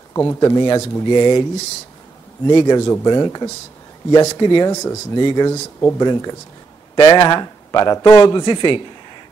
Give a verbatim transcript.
como também as mulheres negras ou brancas e as crianças negras ou brancas. Terra para todos, enfim.